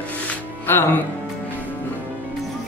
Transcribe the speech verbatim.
Um...